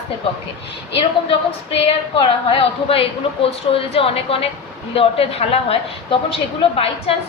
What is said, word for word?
স্বাস্থ্যের পক্ষে। এরকম যখন স্প্রেয়ার করা হয় অথবা এগুলো কোল্ড স্টোরেজে অনেক অনেক লটে ঢালা হয় তখন সেগুলো বাই চান্স